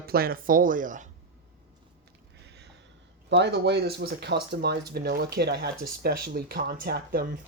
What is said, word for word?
planifolia. By the way, this was a customized vanilla kit. I had to specially contact them